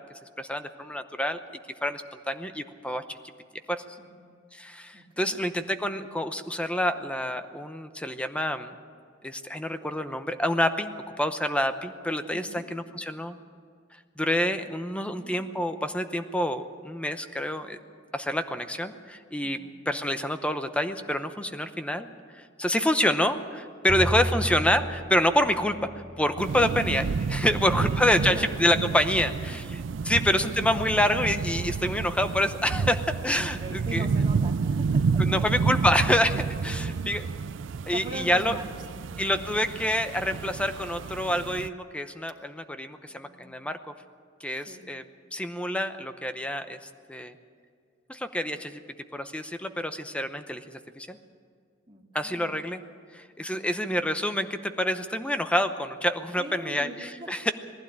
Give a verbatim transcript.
que se expresaran de forma natural y que fueran espontáneas y ocupaba ChatGPT a fuerzas. Entonces lo intenté con, con us- usar la, la, un, se le llama, este, ay, no recuerdo el nombre, ah, un A P I, ocupaba usar la A P I, pero el detalle está en que no funcionó. Duré uno- un tiempo, bastante tiempo, un mes creo, eh, hacer la conexión y personalizando todos los detalles, pero no funcionó al final. O sea, sí funcionó, pero dejó de funcionar, pero no por mi culpa, por culpa de OpenAI, por culpa de ChatGPT, de la compañía. Sí, pero es un tema muy largo y, y estoy muy enojado por eso. Eh, Es Sí, no que se nota. pues, no fue mi culpa. Fija- Y, y ya lo, Aprendiste. y lo tuve que reemplazar con otro algoritmo que es una, un algoritmo que se llama cadena de Markov, que es, Sí. eh, simula lo que haría este, pues lo que haría ChatGPT, por así decirlo, pero sin ser una inteligencia artificial. Así lo Ujú. arreglé. Ese, ese es mi resumen. ¿Qué te parece? Estoy muy enojado con, Cha- con Sí, OpenAI.